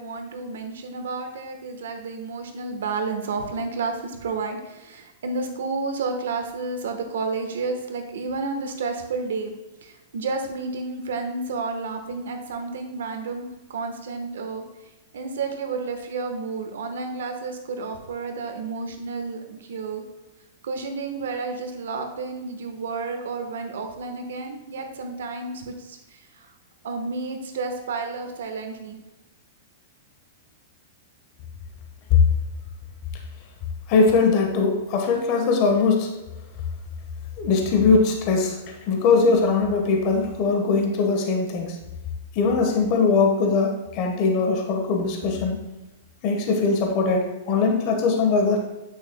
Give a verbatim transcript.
want to mention about it is like the emotional balance offline classes provide in the schools or classes or the colleges, like even on the stressful day, just meeting friends or laughing at something random constant uh, instantly would lift your mood. Online classes could offer the emotional cue cushioning where I just laughing you work or went offline again, yet sometimes which uh, made stress pile up silently. I felt that too. Offline classes almost distribute stress because you're surrounded by people who are going through the same things. Even a simple walk to the canteen or a short group discussion makes you feel supported. Online classes, on the other